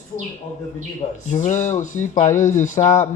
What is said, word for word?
Of the believers. Je veux aussi parler de ça